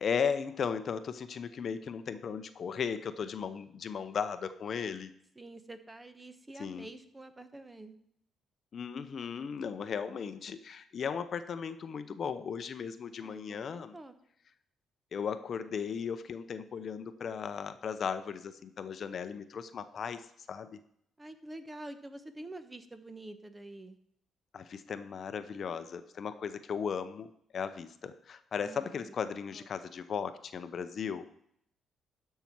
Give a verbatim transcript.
É, então então eu tô sentindo que meio que não tem pra onde correr, que eu tô de mão de mão dada com ele. Sim, você tá ali Sim. siamês com o apartamento. Uhum. Não, realmente. E é um apartamento muito bom. Hoje mesmo de Ah, então tá manhã, top. eu acordei e eu fiquei um tempo olhando para para as árvores, assim, pela janela e me trouxe uma paz, sabe. Ai, que legal, então você tem uma vista bonita daí. A vista é maravilhosa. Se tem uma coisa que eu amo, é a vista. Parece sabe aqueles Ai, que quadrinhos de top. casa de vó que tinha no Brasil?